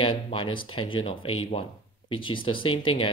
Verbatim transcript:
n minus tangent of a one, which is the same thing as